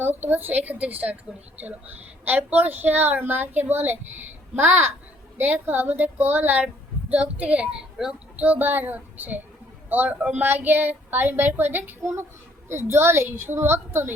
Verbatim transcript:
তো বস এখান থেকে স্টার্ট করি চলো। এরপর সে আর মাকে বলে, মা দেখো আমাদের কল আর জগ থেকে রক্ত বার হচ্ছে। ওর মা গিয়ে পানি বের করে দেখে কোনো জলেই শুধু রক্ত নেই।